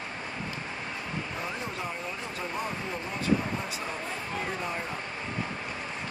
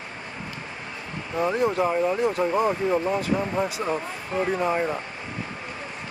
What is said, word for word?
啊，呢度就係啦，呢度就係嗰個叫做 Launch Complex of forty-nine 啦。